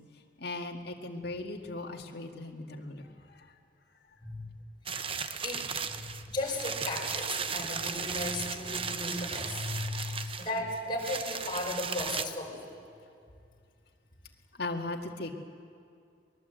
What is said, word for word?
and I can barely draw a straight line with a ruler. It's just a practice and the beginners truly need the best. That's definitely part of the process for me. I'll have to take